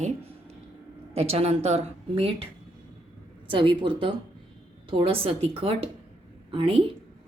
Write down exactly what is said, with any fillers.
त्याच्यानंतर मीठ चवीपुरतं, थोडंसं तिखट आणि